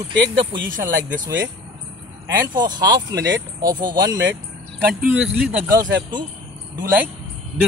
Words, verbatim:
To take the position like this way, and for half minute or for one minute continuously the girls have to do like